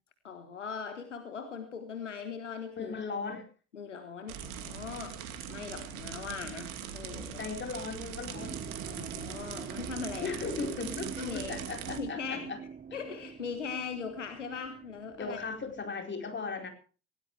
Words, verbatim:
อ๋อ ที่เขาบอกว่าคนปลูกต้นไม้ไม่รอดนี่ มคืืออ มันร้อน มือร้อน อ๋อ ไม่หรอก น้าว่านะ เออ ใจก็ร้อน มือก็ร้อน อ๋อ น้าทำอะไรอะ? มี มีแค่ มีแค่โยคะใช่เปล่า? แล้ว อะโยไร คะฝึกสมาธิก็พอแล้วนะ